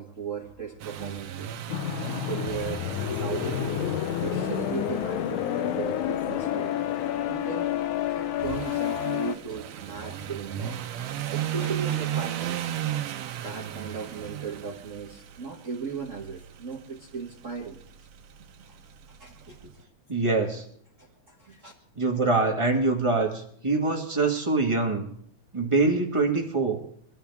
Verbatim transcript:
poor test performances. They were out those match feeling of executing in the finals. That kind of mental toughness, not everyone has it. No, it's inspiring. Yes, Yuvraj and Yuvraj, he was just so young, barely twenty-four.